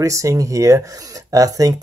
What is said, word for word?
everything here. I think